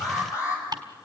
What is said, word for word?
(no speech)